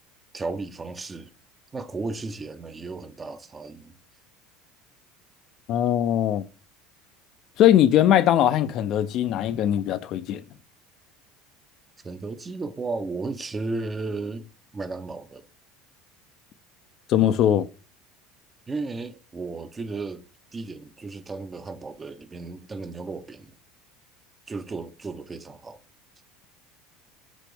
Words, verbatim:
调理方式，那口味吃起来呢也有很大的差异。哦，所以你觉得麦当劳和肯德基哪一个你比较推荐呢？肯德基的话，我会吃麦当劳的，怎么说？因为我觉得第一点就是它那个汉堡的里面那个牛肉饼就是做做的非常好。